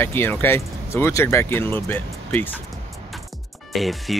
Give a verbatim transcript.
back in, okay? So we'll check back in a little bit. Peace. A few